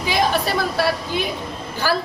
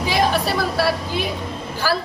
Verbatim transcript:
ते असे म्हणतात की घाण